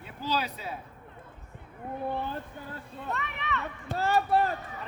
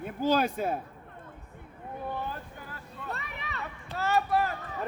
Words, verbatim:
Не бойся. Вот, хорошо.